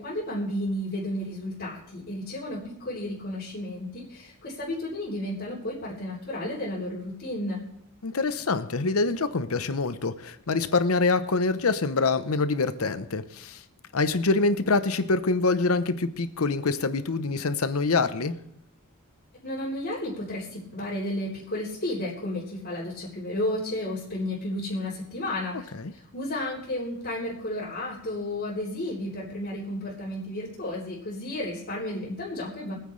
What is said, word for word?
Quando i bambini vedono i risultati e ricevono piccoli riconoscimenti, queste abitudini diventano poi parte naturale della loro routine. Interessante, l'idea del gioco mi piace molto, ma risparmiare acqua e energia sembra meno divertente. Hai suggerimenti pratici per coinvolgere anche i più piccoli in queste abitudini senza annoiarli? Per non annoiarli potresti provare delle piccole sfide, come chi fa la doccia più veloce o spegne più luci in una settimana. Ok. Usa anche un timer colorato o adesivi per premiare i comportamenti virtuosi, così il risparmio diventa un gioco e va